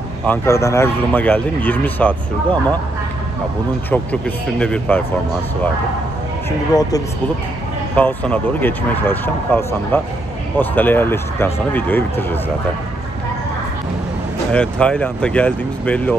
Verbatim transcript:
Ankara'dan Erzurum'a geldim. yirmi saat sürdü ama ya bunun çok çok üstünde bir performansı vardı. Şimdi bir otobüs bulup Kağısan'a doğru geçmeye çalışacağım. Kağısan'da hostele yerleştikten sonra videoyu bitiririz zaten. Evet, Tayland'a geldiğimiz belli oldu.